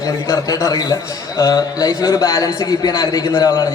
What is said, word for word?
എനിക്ക് കറക്റ്റായിട്ട് അറിയില്ല. ലൈഫിൽ ഒരു ബാലൻസ് കീപ്പ് ചെയ്യാൻ ആഗ്രഹിക്കുന്ന ഒരാളാണ്.